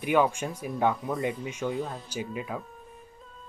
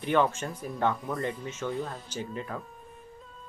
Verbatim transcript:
three options in dark mode. Let me show you. I have checked it out.